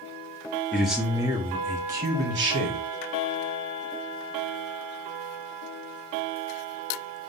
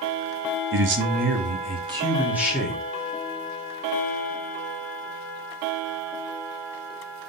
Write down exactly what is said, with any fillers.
It is nearly a cube in shape.